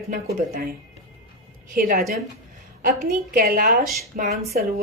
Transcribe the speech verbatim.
घटना को बताएं। हे राजन, अपनी कैलाश मानसरोवर